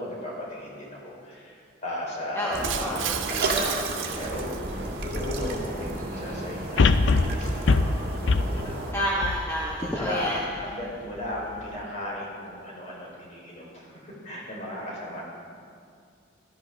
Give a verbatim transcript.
Nagpapatingin din ako, ah, sa Oo, oo. pero isa sa Tama, tama, totoo Tsaka 'yan. hangga't wala akong kinakain kung ano-ano at iniinom na makakasama.